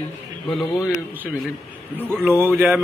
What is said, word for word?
लोगों से मिले लोगों को जो है